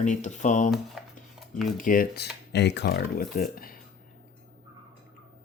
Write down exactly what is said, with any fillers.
Underneath the foam, you get a card with it.